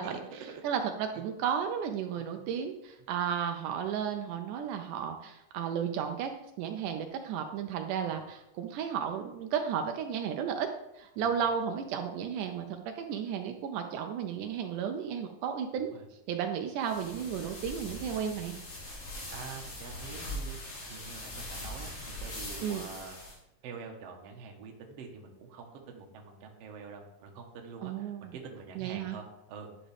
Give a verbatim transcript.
Vậy, tức là thật ra cũng có rất là nhiều người nổi tiếng, à, họ lên họ nói là họ, à, lựa chọn các nhãn hàng để kết hợp nên thành ra là cũng thấy họ kết hợp với các nhãn hàng rất là ít, lâu lâu họ mới chọn một nhãn hàng mà thật ra các nhãn hàng ấy của họ chọn cũng là những nhãn hàng lớn, những nhãn hàng có uy tín. Ouais. Thì bạn nghĩ sao về những cái người nổi tiếng và những thói quen này? À, thực ra thấy như như nãy mình đã nói á, thì cái điều, Ừm. ờ, ca ô lờ chọn nhãn hàng uy tín đi thì mình cũng không có tin một trăm phần trăm ca ô lờ đâu, mình không tin luôn Ồ, á, mình chỉ tin vào nhãn vậy hàng hả? thôi. Ừ.